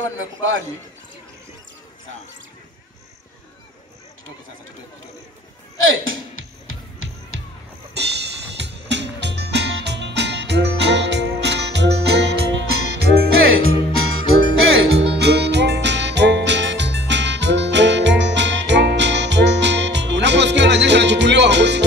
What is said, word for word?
Nimekubali. Sawa. Okay, sasa tuende. Hey! Hey! Hey! Unaposikia na jeshi linachukuliwa